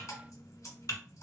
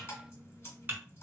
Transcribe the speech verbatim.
(no speech)